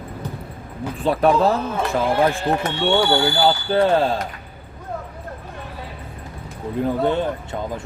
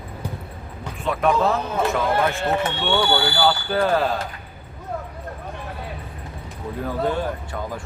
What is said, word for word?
Umut uzaklardan Çağdaş dokundu. Golünü attı. Golünü aldı. Çağdaş